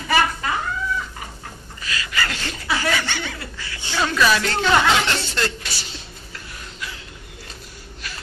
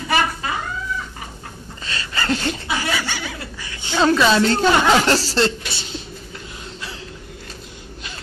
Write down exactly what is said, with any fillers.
Come, Granny, come have a seat.